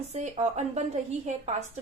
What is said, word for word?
से अनबन रही है पास्ट